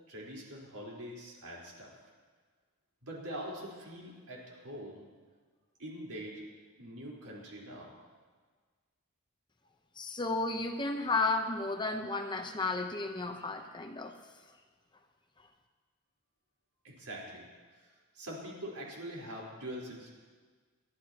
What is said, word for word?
traditional holidays and stuff, but they also feel at home in their new country now. So you can have more than one nationality in your heart, kind of. Exactly. Some people actually have dual citizenship.